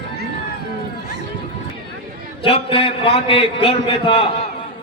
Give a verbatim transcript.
जब मैं मां के गर्भ में था